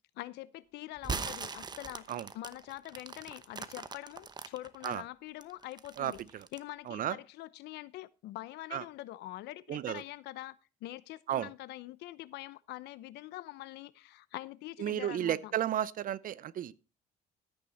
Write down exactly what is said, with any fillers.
ఆయన చెప్పే తీరలా ఉంటది. అస్సల అవును. మన చేత వెంటనే అది చెప్పడము, చూడకుండా ఆ! రాపీయడము అయిపోతుంది. రాపిచ్చడం. ఇక మనకి అవునా? పరీక్షలొచ్చినియంటే భయమనేది ఆ! ఉండదు. ఆల్రెడీ ప్రిపేర్ ఉండదు. అయ్యాం కదా! అవును. నేర్చేసుకున్నాం కదా! ఇంకేంటి భయం అనే విధంగా మమ్మల్ని ఆయన మీరు ఈ తీర్చిదిద్దారనమాట. లెక్కల మాస్టర్ అంటే, అంటే